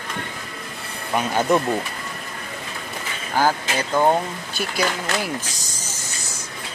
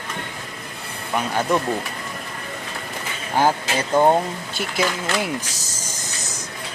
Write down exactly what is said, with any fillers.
pang adobo. At itong chicken wings.